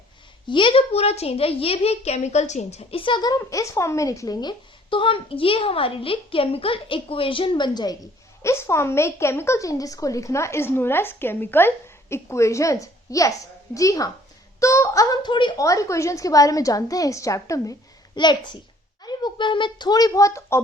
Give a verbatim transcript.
ये जो पूरा चेंज है ये भी एक केमिकल चेंज है। इसे अगर हम इस फॉर्म में लिख लेंगे तो हम ये हमारे लिए केमिकल इक्वेशन बन जाएगी। इस फॉर्म में केमिकल चेंजेस को लिखना is known as chemical equations. Yes, जी हाँ। तो अब हम थोड़ी और इक्वेशंस के बारे में जानते हैं इस चैप्टर में। लेट्स सी, हमारी बुक में हमें थोड़ी बहुत